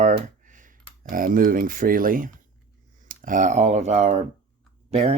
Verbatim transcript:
are uh, moving freely. Uh, all of our bearings